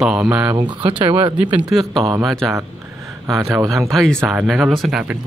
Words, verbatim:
ต่อมาผมเข้าใจว่านี่เป็นเทือกต่อมาจากแถวทางภาคอีสานนะครับลักษณะเป็น